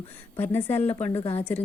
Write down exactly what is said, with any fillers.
పర్ణశాలల పండుగ ఆచరించారు.